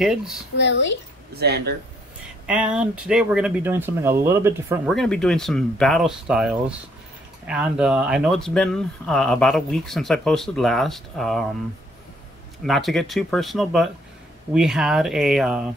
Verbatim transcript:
Kids, Lily, Xander, and today we're going to be doing something a little bit different. We're going to be doing some battle styles, and uh, I know it's been uh, about a week since I posted last. Um, not to get too personal, but we had a uh,